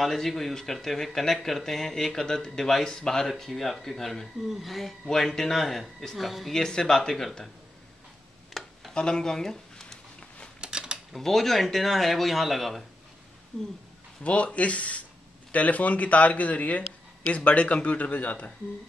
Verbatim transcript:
Technology को use करते हुए कनेक्ट करते हैं। एक अदद डिवाइस बाहर रखी हुई है आपके घर में, है। वो एंटेना है इसका, हाँ। ये इससे बातें करता है। कलम कहोगे, वो जो एंटेना है वो यहाँ लगा हुआ है, वो इस टेलीफोन की तार के जरिए इस बड़े कंप्यूटर पे जाता है।